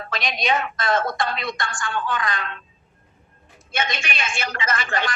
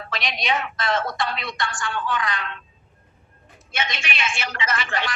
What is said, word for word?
pokoknya dia uh, utang piutang sama orang. Yang itu ya yang dugaan sama